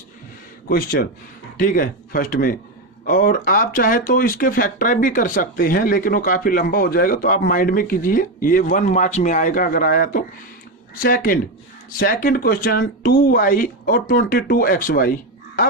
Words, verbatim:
Question, ठीक है, first में। और आप चाहे तो इसके फैक्टराइज भी कर सकते हैं, लेकिन वो काफ़ी लंबा हो जाएगा, तो आप माइंड में कीजिए, ये वन मार्क्स में आएगा अगर आया तो। Second second question, to Y और ट्वेंटी टू एक्स वाई। अब